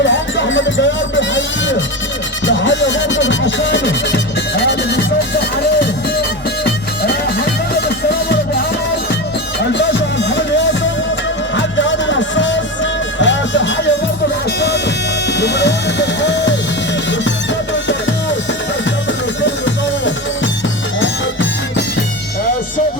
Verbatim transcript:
العمده احمد الجيار بيحييه تحيه برضه الحشامي اللي بيصدق عليه حماد السلام ابو عمر الباشا محمد ياسر حاج هادي القصاص تحيه برضه العشامي لمليون الخير والشباب والبرنوس الصبر والصبر والصبر